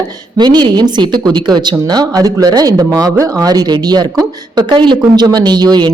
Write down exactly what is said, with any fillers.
வெந்நீரையும் சேர்த்து கொதிக்க வச்சோம்னா அதுக்குள்ளார இந்த மாவு ஆறி ரெடியா இருக்கும். இப்ப கையில கொஞ்சமா நெய்யோ